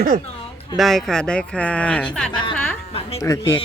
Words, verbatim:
ได้ค่ะได้ค่ะกี่บาทนะคะโอเค